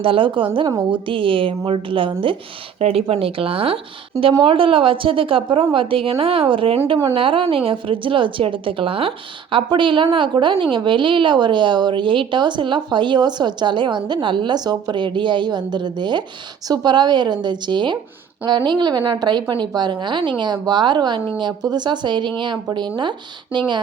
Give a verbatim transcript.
அந்த அளவுக்கு வந்து நம்ம ஊற்றி மோல்டில் வந்து ரெடி பண்ணிக்கலாம். இந்த மோல்டில் வச்சதுக்கப்புறம் பார்த்திங்கன்னா ஒரு ரெண்டு மணி நேரம் நீங்கள் ஃப்ரிட்ஜில் வச்சு எடுத்துக்கலாம். அப்படி இல்லைனா கூட நீங்கள் வெளியில் ஒரு ஒரு எயிட் ஹவர்ஸ் இல்லை ஃபைவ் ஹவர்ஸ் வச்சாலே வந்து நல்ல சோப்பு ரெடியாகி வந்துடுது. சூப்பராகவே இருந்துச்சு. நீங்களும் வேணால் ட்ரை பண்ணி பாருங்கள். நீங்கள் பார் நீங்கள் புதுசாக செய்கிறீங்க அப்படின்னா நீங்கள்